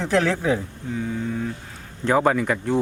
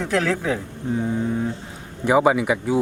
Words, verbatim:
แต่เล็กเลยอืมเดี๋ยวบัดนี้ก็อยู่